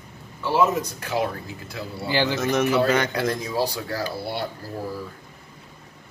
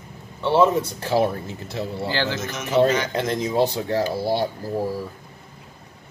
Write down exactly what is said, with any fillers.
A lot of it's the coloring. You can tell a lot. Yeah, the, and then the back, and then you've also got a lot more